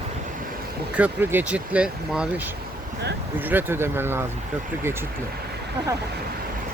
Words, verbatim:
Bu köprü geçitli Maviş. Ha? Ücret ödemen lazım. Köprü geçitli.